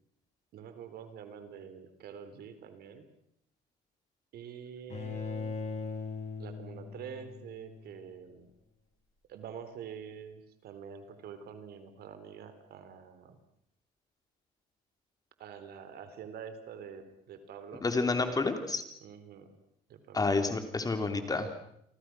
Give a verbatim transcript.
No me acuerdo cómo se llama el de Karol G también. Y la Comuna trece, que vamos a ir también porque voy con mi mejor amiga a, a la hacienda esta de, de ¿La Pablo. hacienda Nápoles? Ujú, de Pablo Ah, es, mu- Alborán. es muy bonita.